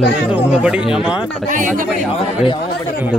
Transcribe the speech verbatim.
உங்க படி ஆமா இந்த